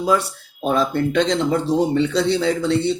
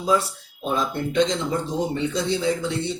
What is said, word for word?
Numbers और आपके inter के नंबर दोनों मिलकर ही मेरिट बनेगी।